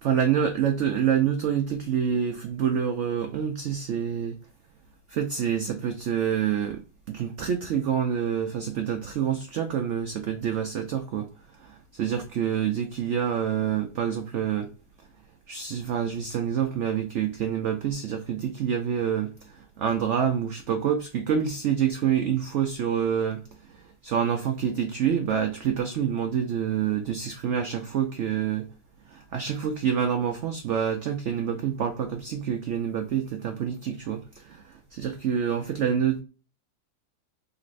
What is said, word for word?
Enfin, la, no- la, to- la notoriété que les footballeurs euh, ont, tu sais, c'est. En fait, c'est, ça peut être euh, d'une très très grande. euh, Enfin, ça peut être un très grand soutien comme euh, ça peut être dévastateur, quoi. C'est-à-dire que dès qu'il y a, euh, par exemple, euh, je, sais- enfin, je vais citer un exemple, mais avec euh, Kylian Mbappé, c'est-à-dire que dès qu'il y avait euh, un drame ou je sais pas quoi, parce que comme il s'est déjà exprimé une fois sur, euh, sur un enfant qui a été tué, bah, toutes les personnes lui demandaient de, de s'exprimer à chaque fois que, à chaque fois qu'il y avait un drame en France, bah tiens, Kylian Mbappé ne parle pas comme si que Kylian Mbappé était un politique, tu vois. C'est-à-dire que, en fait, la, no-